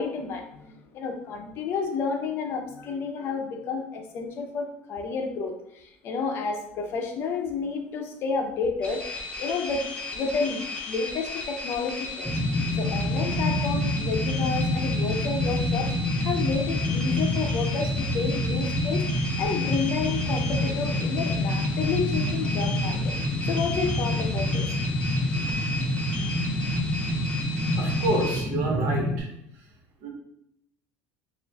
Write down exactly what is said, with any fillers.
demand. You know, continuous learning and upskilling have become essential for career growth. You know, as professionals need to stay updated, you know, with, with the latest technology trends. So online platforms, webinars, and virtual workshops have made it easier for workers to gain new skills and remain competitive in a rapidly changing job market. So what's your thought about this? Of course, you are right.